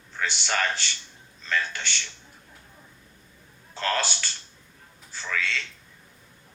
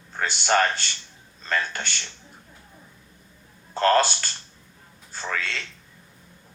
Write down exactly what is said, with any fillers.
research mentorship. Cost free.